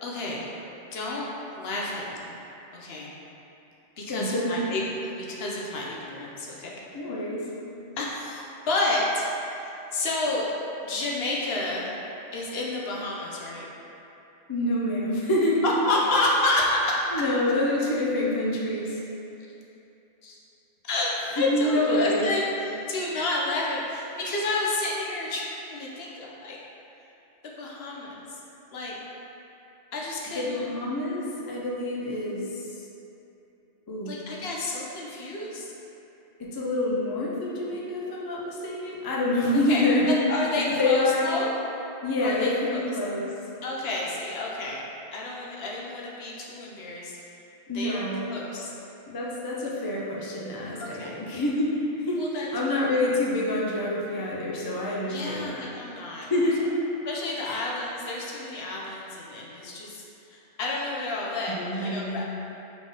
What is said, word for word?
Okay, don't laugh at me, okay? Because of my ig because of my ignorance, okay? But so Jamaica is in the Bahamas, right? No, those are two different countries. I told you, I said, "Do not laugh at" because I was sitting here trying to think of, like, the Bahamas, like, I just The couldn't Bahamas, I believe, is ooh. like, I got so confused. It's a little north of Jamaica, if I'm not mistaken? I don't know Okay, but either. are they They close, are though? Are yeah, they're they pretty close? close. Okay, see, okay. I don't wanna I didn't wanna be too embarrassed. They are No. close. That's that's a fair question to ask, I Okay. think. Well, then I'm not really too big on geography either, so I understand Yeah, that. like, I'm not. Especially the islands, there's too many islands, and and it's just I don't know where they're all at, you know, but